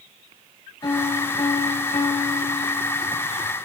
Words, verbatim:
(no speech)